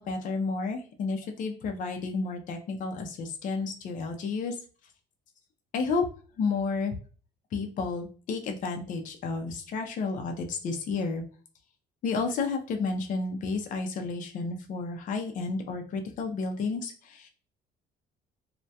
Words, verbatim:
Better More initiative providing more technical assistance to L G Us. I hope more people take advantage of structural audits this year. We also have to mention base isolation for high end or critical buildings